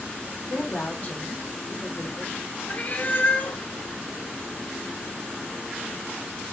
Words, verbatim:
Very well, Jane. You can read it.